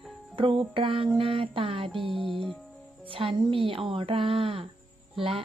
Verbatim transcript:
รูปร่างหน้าตาดีฉันมีออร่าและ